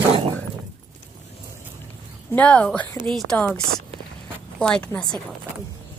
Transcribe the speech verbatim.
No, these dogs like messing with them.